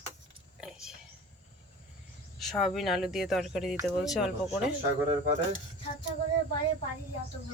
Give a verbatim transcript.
এই যে সয়াবিন আলু দিয়ে তরকারি দিতে বলছে অল্প করে। সাগরের পারে সাগরের পারে পারি যত